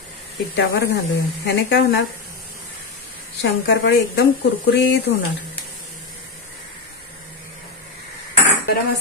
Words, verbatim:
पिठावर घालूया. ह्याने काय होणार, शंकरपाळी एकदम कुरकुरीत होणार. गरम